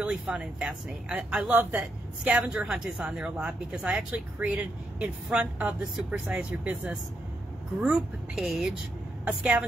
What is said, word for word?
really fun and fascinating. I, I love that scavenger hunt is on there a lot, because I actually created in front of the Supersize Your Business group page a scavenger